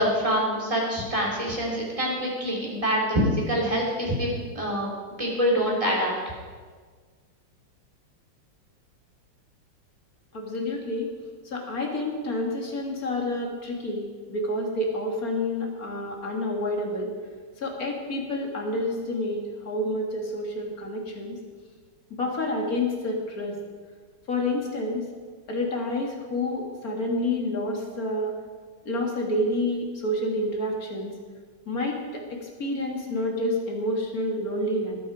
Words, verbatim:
from such transitions, it can quickly impact the physical health if we uh, people don't adapt. Absolutely. So I think transitions are uh, tricky because they often are unavoidable. So yet people underestimate how much a social connections buffer against the trust. For instance, retirees who suddenly lost the lost the daily social interactions might experience not just emotional loneliness